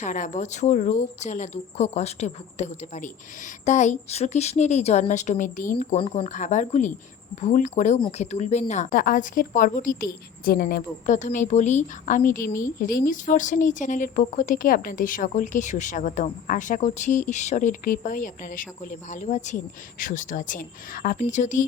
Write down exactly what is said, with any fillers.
সারা বছর রোগ জ্বালা দুঃখ কষ্টে ভুগতে হতে পারে। তাই শ্রীকৃষ্ণের এই জন্মাষ্টমীর দিন কোন কোন খাবারগুলি ভুল করেও মুখে তুলবেন না, তা আজকের পর্বটিতে জেনে নেব। প্রথমেই বলি, আমি রিমি, রিমিস ভার্সন এই চ্যানেলের পক্ষ থেকে আপনাদের সকলকে সুস্বাগতম। আশা করছি ঈশ্বরের কৃপায় আপনারা সকলে ভালো আছেন, সুস্থ আছেন। আপনি যদি